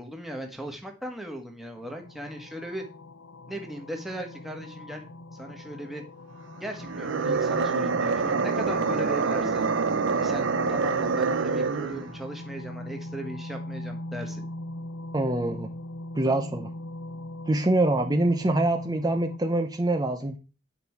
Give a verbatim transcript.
yoruldum ya, ben çalışmaktan da yoruldum genel olarak. Yani şöyle bir ne bileyim deseler ki kardeşim gel sana şöyle bir gerçekten ilk sana sorayım ya. Ne kadar para verirlerse sen tamam ben emekli oluyorum çalışmayacağım hani ekstra bir iş yapmayacağım dersin. Hmm, güzel soru. Düşünüyorum abi. Benim için hayatımı idame ettirmem için ne lazım?